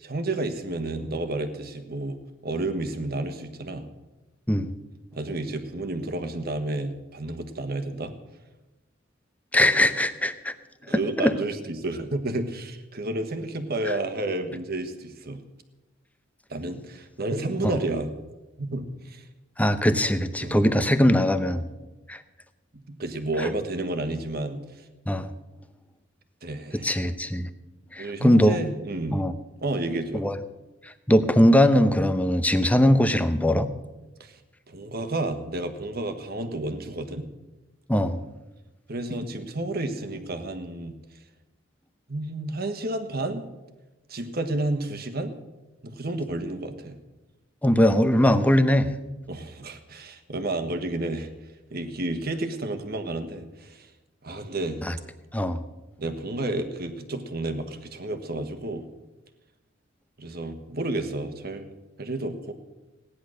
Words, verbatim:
형제가 있으면은 너가 말했듯이 뭐 어려움이 있으면 나눌 수 있잖아. 음. 나중에 이제 부모님 돌아가신 다음에 받는 것도 나눠야 된다? 그것도 안 좋을 수도 있어. 그거는 생각해봐야 할 문제일 수도 있어. 나는 나는 어. 삼 분할이야. 아, 그치, 그치. 거기다 세금 나가면, 그지 뭐 얼마 되는 건 아니지만 아, 네. 그치, 그치. 그 그럼 너, 형제 어, 음어 얘기해줘. 뭐야? 너 본가는 그러면 지금 사는 곳이랑 멀어? 본가가 내가 본가가 강원도 원주거든. 어. 그래서 지금 서울에 있으니까 한 음, 한 시간 반? 집까지는 한 두 시간? 그 정도 걸리는 것 같아. 어, 뭐야, 얼마 안 걸리네. 어, 얼마 안 걸리긴 해. 이 길 케이티엑스 타면 금방 가는데. 아 근데 아, 어. 내가 본가에 그 그쪽 동네 막 그렇게 정이 없어가지고 그래서 모르겠어. 잘 할 일도 없고.